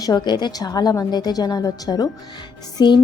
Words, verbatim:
షోకి అయితే చాలా మంది అయితే జనాలు వచ్చారు. సీన్